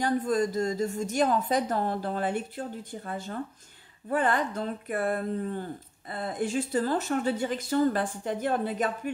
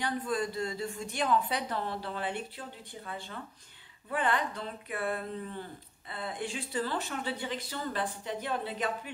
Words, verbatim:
de vous, de, de vous dire en fait dans, dans la lecture du tirage. Hein. Voilà, donc, euh, euh, et justement, change de direction, ben, c'est-à-dire ne garde plus